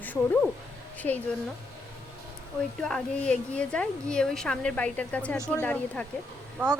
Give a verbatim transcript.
সরু, সেই জন্য ও একটু আগেই এগিয়ে যায়, গিয়ে ওই সামনের বাড়িটার কাছে আর কি দাঁড়িয়ে থাকে।